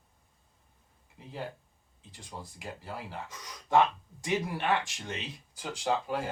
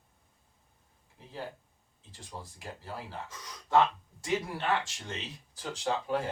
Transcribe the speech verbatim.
Yeah, he just wants to get behind that. That didn't actually touch that player.